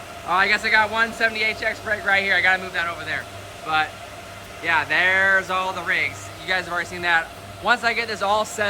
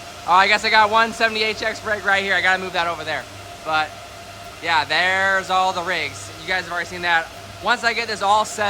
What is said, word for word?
Oh, I guess I got one seventy H X brake right here. I gotta move that over there. But yeah, there's all the rigs. You guys have already seen that. Once I get this all set